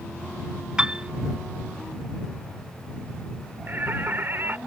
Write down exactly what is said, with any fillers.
(no speech)